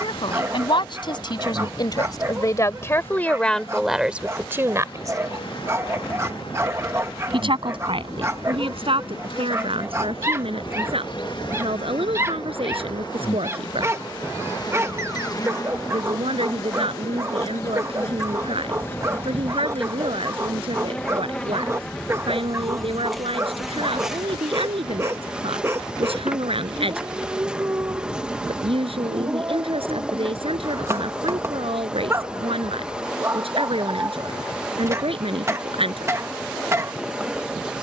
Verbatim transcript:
and watched his teachers with interest as they dug carefully around the letters with the two knives. He chuckled quietly, for he had stopped at the fairgrounds for a few minutes himself, and held a little conversation with the scorekeeper. It was a wonder he did not lose the envelope between his knives, for he hardly realized until later what it was. Finally, they were obliged to peel off only the uneven bits of cloth which hung around the edges. But usually, the interest of the day centered on a free-for-all race of one mile, which everyone enjoyed, and a great many people entered.